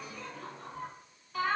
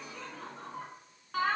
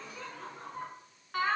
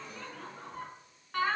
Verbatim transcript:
(no speech)